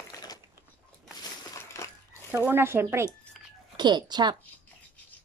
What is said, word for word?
Sa una, syempre, ketchup.